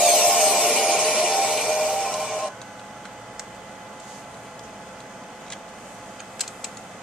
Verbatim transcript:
(no speech)